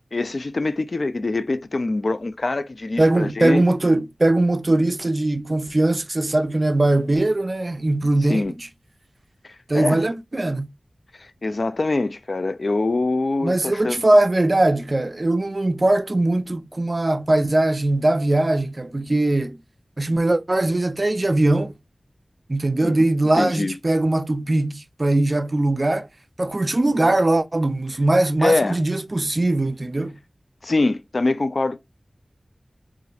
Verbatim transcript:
Esse a gente também tem que ver, que de repente tem um, bro- um cara que dirige Pega pra um, pega um, gente. motor, pega um motorista de confiança que você sabe que não é barbeiro, né? Sim. Imprudente. Daí vale É, a pena. exatamente, cara. Eu tô Mas eu vou te achando. falar a verdade, cara. Eu não me importo muito com a paisagem da viagem, cara, porque acho melhor às vezes até ir de avião, entendeu? Hum, Daí lá a gente Entendi. pega uma Tupic para ir já pro lugar, para curtir o lugar logo, o mais, o máximo de É, dias possível, entendeu? sim, também concordo.